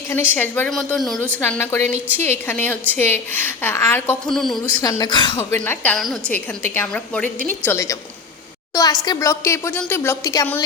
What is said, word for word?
এখানে শেষবারের মতো নুডলস রান্না করে নিচ্ছি। এখানে হচ্ছে আর কখনো নুডলস রান্না করা হবে না, কারণ হচ্ছে এখান থেকে আমরা পরের দিনই চলে যাব। তো আজকের ব্লগটি এই পর্যন্তই। ব্লগটি কেমন